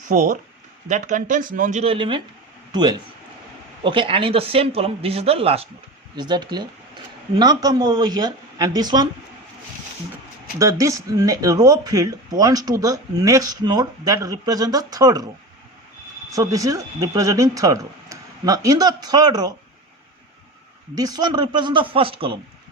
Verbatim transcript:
four that contains non-zero element twelve. Okay, and in the same column this is the last node. Is that clear? Now come over here, and this one, the this row field points to the next node that represents the third row. So this is representing third row. Now in the third row, this one represents the first column.